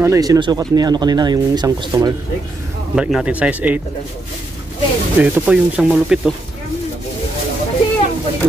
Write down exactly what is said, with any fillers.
Ano yung sinusukat ni ano kanina yung isang customer. Balik natin size eight. Eh, ito pa yung isang malupit oh.